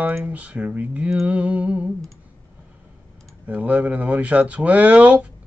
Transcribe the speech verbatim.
times. Here we go. eleven in the money shot. twelve.